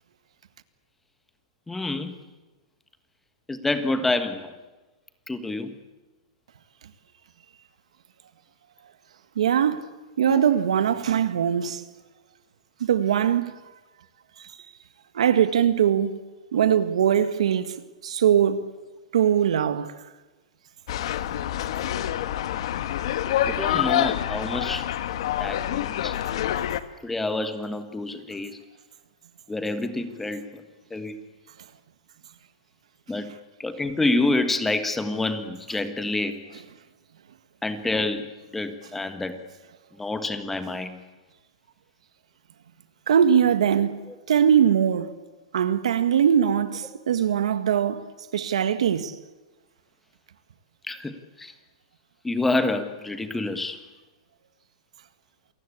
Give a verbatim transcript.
Hmm. Is that what I'm true to you? Yeah, you're the one of my homes. The one I return to when the world feels so too loud. You don't know how much that means. Today I was one of those days where everything felt heavy. But talking to you, it's like someone gently until it and that notes in my mind. Come here then, tell me more. Untangling knots is one of the specialities. You are uh, ridiculous.